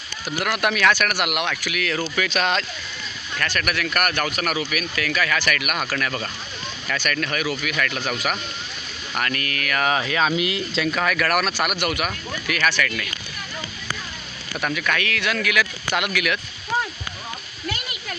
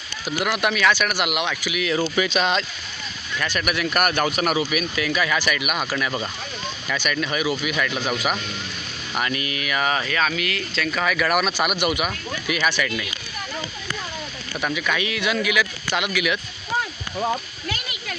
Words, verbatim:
तर मित्रांनो आता मी ह्या साईडला चाललो ॲक्च्युली रोपवेचा ह्या साईडला जेंका जाऊचा ना रोपवेन तेंका ह्या साईडला हाकडं आहे बघा ह्या साईडने हय रोपवे साईडला जाऊचा आणि हे आम्ही जेंका हय गडावरनं चालत जाऊचा ते ह्या साईडने तर आमचे काही जण गेलेत चालत गेलेत